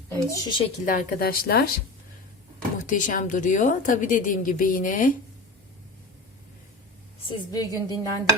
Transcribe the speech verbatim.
Evet, şu şekilde arkadaşlar. Muhteşem duruyor. Tabii dediğim gibi yine siz bir gün dinlendir,